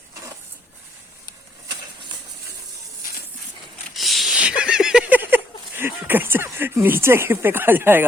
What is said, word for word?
नीचे पे कहा जाएगा।